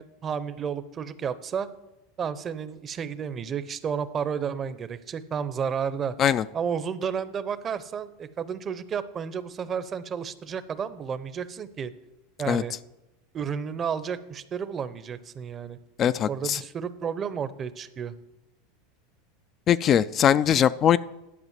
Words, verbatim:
hamile olup çocuk yapsa tamam senin işe gidemeyecek, işte ona para ödemen gerekecek, tam zararda. Aynen. Ama uzun dönemde bakarsan e, kadın çocuk yapmayınca bu sefer sen çalıştıracak adam bulamayacaksın ki. Yani Evet. ürününü alacak müşteri bulamayacaksın yani. Evet, Orada bir haklısın. sürü problem ortaya çıkıyor. Peki sence Japon